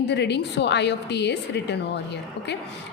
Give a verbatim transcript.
the reading, so I of t is written over here. Okay,